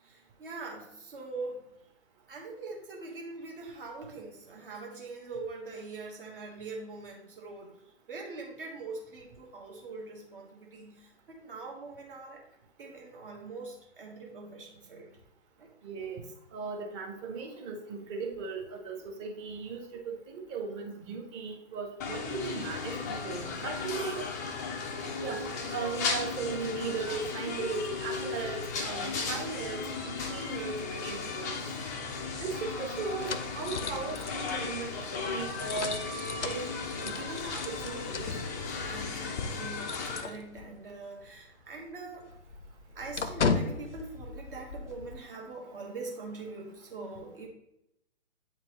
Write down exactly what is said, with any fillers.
Yeah, so I think let's begin with how things have changed over the years and earlier women's role were limited mostly to household responsibility, but now women are active in almost every profession field, right? Yes, uh, the transformation is incredible. Uh, the society used to think a woman's duty was only to manage the home, but today, yeah, uh, we have so many leaders, scientists, athletes, uh, pilots, engineers, and many more. This is to show how powerful women can be or when given opportunities. Yeah, correct. And uh, and uh, I still many people forget that the women have always contributed. So if